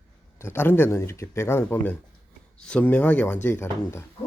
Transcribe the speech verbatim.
다른 데는 이렇게 배관을 보면 선명하게 완전히 다릅니다.